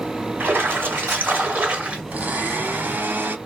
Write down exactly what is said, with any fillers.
(no speech)